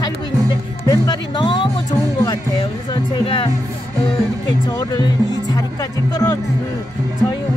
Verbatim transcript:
살고 있는데 맨발이 너무 좋은 것 같아요. 그래서 제가 어, 이렇게 저를 이 자리까지 끌어준 저희